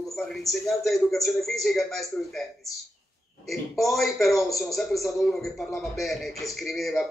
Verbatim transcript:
fare l'insegnante di educazione fisica e il maestro di tennis. E poi però sono sempre stato uno che parlava bene, che scriveva